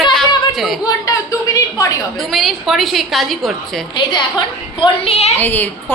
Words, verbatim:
কাঁপছে দু ঘন্টা দু মিনিট পরই হবে দু মিনিট পরই সেই কাজই করছে এই যে এখন ফোন নিয়ে এই যে